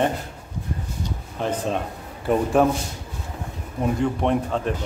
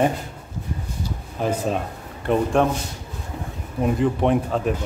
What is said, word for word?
ऐसा Gautam on viewpoint Adeva.